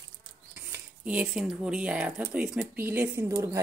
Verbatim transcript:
ये सिंदूरी आया था, तो इसमें पीले सिंदूर भर